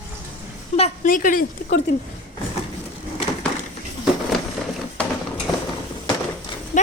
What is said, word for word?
ಬಾ ನೀ ಕಡೆ ಕೊಡ್ತೀನಿ.